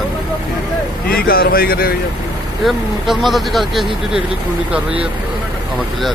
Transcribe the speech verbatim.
ਕੀ ਕਾਰਵਾਈ ਕਰੇ ਹੋਈ ਹੈ? ਇਹ ਮੁਕੱਦਮਾ ਦਰਜ ਕਰਕੇ ਅਸੀਂ ਜਿਹੜੀ ਅਗਲੀ ਕਾਨੂੰਨੀ ਕਾਰਵਾਈ ਅਮਲ ਚ ਲਿਆ